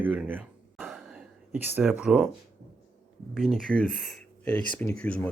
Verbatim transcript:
görünüyor. Xperia Pro bin iki yüz, E X bin iki yüz model.